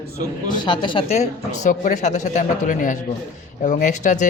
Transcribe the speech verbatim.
সাথে সাথে সোক করে সাথে সাথে আমরা তুলে নিয়ে আসবো এবং এক্সট্রা যে